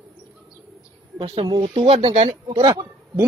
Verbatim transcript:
Basta mo tuwad ng gani. Tura.